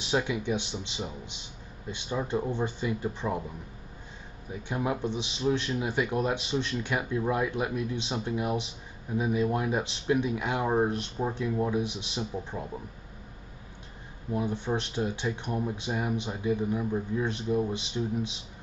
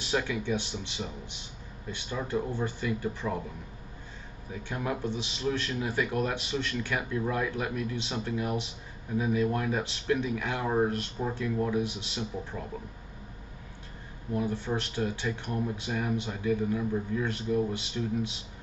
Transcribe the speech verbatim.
second guess themselves. They start to overthink the problem. They come up with a solution and think, oh, that solution can't be right, let me do something else, and then they wind up spending hours working what is a simple problem. One of the first uh, take-home exams I did a number of years ago with students